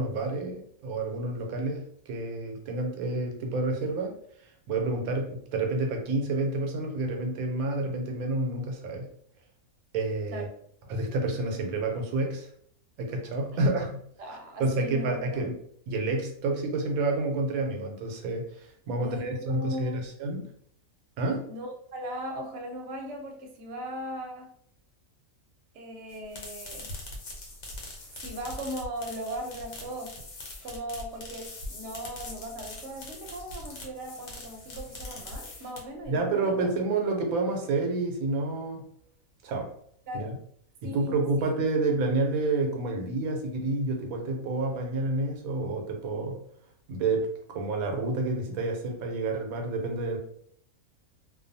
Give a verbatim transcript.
algunos bares o algunos locales que tengan eh, tipo de reserva. Voy a preguntar de repente para quince, veinte personas, porque de repente más, de repente menos, uno nunca sabe. Eh, Claro. Aparte, esta persona siempre va con su ex, ¿hay cachado? Ah, Entonces hay que, sí. pa- hay que, y el ex tóxico siempre va como con tres amigos, entonces vamos a tener Ay, eso en no. consideración. ¿Ah? No, ojalá, ojalá no vaya porque si va, eh, si va como lo va a arruinar todo. Como porque no, no va a saber qué va a decirle, vamos a considerar a cuatro como cinco personas más, más o menos, y Ya, después pero ya. pensemos lo que podemos hacer y si no, chao. Claro. ¿Ya? Y tú Sí, sí. preocúpate de planearle como el día, si querís, yo te- igual te puedo apañar en eso o te puedo ver como la ruta que necesitáis hacer para llegar al bar, depende de...